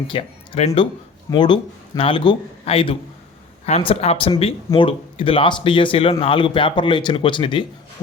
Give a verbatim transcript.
సంఖ్య రెండు మూడు నాలుగు ఐదు. ఆన్సర్ ఆప్షన్ బి మూడు. ఇది లాస్ట్ డిఎస్సిలో నాలుగు పేపర్లో ఇచ్చిన క్వశ్చన్ ఇది.